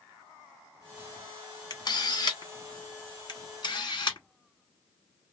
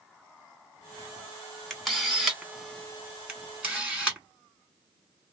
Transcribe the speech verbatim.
(no speech)